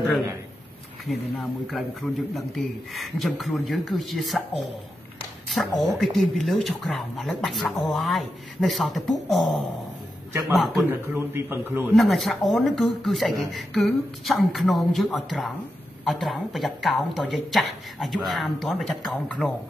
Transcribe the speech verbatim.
គ្នាណាមួយក្រៅពីខ្លួនយើងដឹងទេអញ្ចឹងខ្លួនយើងគឺជាស្រៈអស្រៈអគេទាញពីលើចុះក្រោមឥឡូវបាច់ស្រៈអហើយនៅសល់តែពុះអចឹងបើគុណតែខ្លួនទីពឹងខ្លួនហ្នឹងហើយស្រៈអហ្នឹងគឺគឺស្អីគេគឺចាំខ្នងយើងឲ្យត្រង់ឲ្យត្រង់ប្រយ័ត្នកោងតនិយាយចាស់អាយុហាមមិនទាន់ប្រយ័ត្នកោងខ្នង